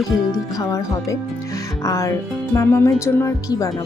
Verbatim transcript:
Healthy খাবার হবে। আর মামামের জন্য আর কি বানাবো,